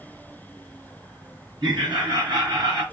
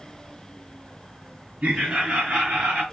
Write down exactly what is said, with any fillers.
(no speech)